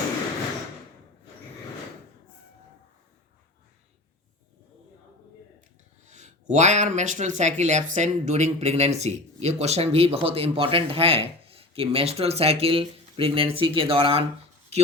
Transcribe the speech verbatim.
Y are menstrual cycle absent during pregnancy, ये question भी बहुत इंपॉर्टेंट है कि मेंस्ट्रुअल साइकिल प्रेगनेंसी के दौरान